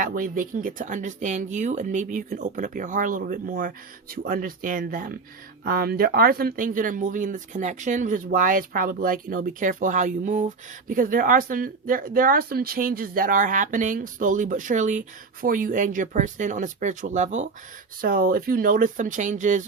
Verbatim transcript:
That way they can get to understand you, and maybe you can open up your heart a little bit more to understand them. Um, there are some things that are moving in this connection, which is why it's probably like, you know, be careful how you move, because there are some there there are some changes that are happening slowly but surely for you and your person on a spiritual level. So if you notice some changes